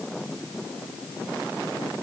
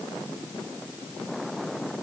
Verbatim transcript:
(no speech)